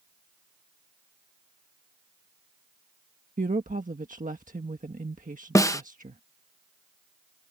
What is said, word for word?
Fyodor Pavlovitch left him with an impatient gesture.